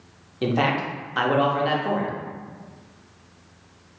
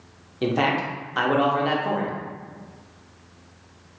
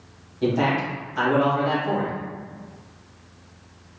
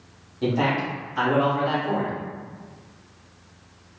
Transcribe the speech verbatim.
In fact, I would offer that forward.